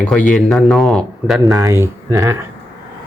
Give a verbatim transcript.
คอยเย็นด้านนอกด้านในนะฮะ